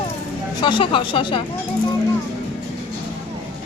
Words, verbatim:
শশা খাও, শশা।